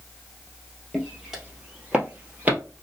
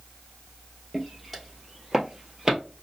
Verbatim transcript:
(no speech)